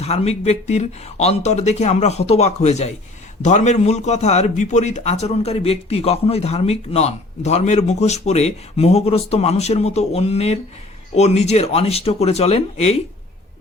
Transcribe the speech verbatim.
ধার্মিক ব্যক্তির অন্তর দেখে আমরা হতবাক হয়ে যাই। ধর্মের মূল কথার বিপরীত আচরণকারী ব্যক্তি কখনোই ধার্মিক নন। ধর্মের মুখোশ পরে মোহগ্রস্ত মানুষের মতো অন্যের ও নিজের অনিষ্ট করে চলেন। এই